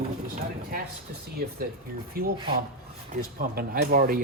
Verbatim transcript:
It's not a test to see if the, your fuel pump is pumping. I've already